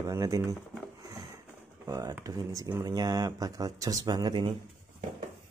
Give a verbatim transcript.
banget ini. Waduh, ini skimmernya bakal jos banget ini.